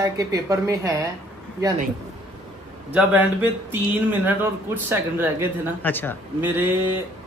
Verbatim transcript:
कि पेपर में है या नहीं। जब एंड पे तीन मिनट और कुछ सेकंड रह गए थे ना, अच्छा, मेरे